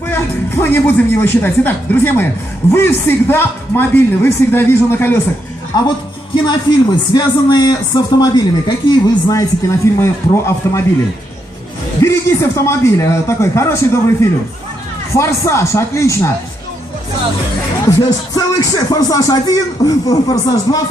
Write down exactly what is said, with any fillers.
Мы не будем его считать. Итак, друзья мои, вы всегда мобильны, вы всегда вижу на колесах. А вот кинофильмы, связанные с автомобилями. Какие вы знаете кинофильмы про автомобили? «Берегись автомобиля». Такой хороший, добрый фильм. «Форсаж». Отлично. Целых шесть. «Форсаж один», «Форсаж два».